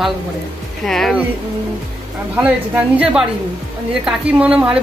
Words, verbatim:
ভালো করে হ্যাঁ ভালো হয়েছে, তার নিজের বাড়ি নিজের কাকি মনে ভালো